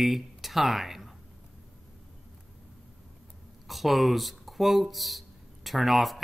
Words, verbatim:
time. Close quotes. Turn off